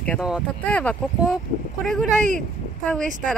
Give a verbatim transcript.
けど、例えばこここれぐらい田植えしたら